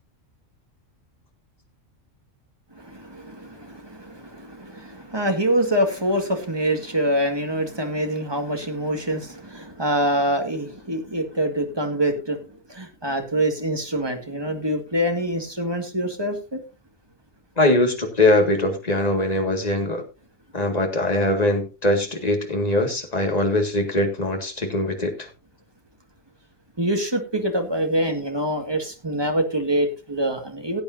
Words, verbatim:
Uh, he was a force of nature, and you know it's amazing how much emotions uh, he, he, he could convey to, uh, through his instrument. You know, do you play any instruments yourself? I used to play a bit of piano when I was younger, uh, but I haven't touched it in years. I always regret not sticking with it. You should pick it up again. You know, it's never too late to learn. Even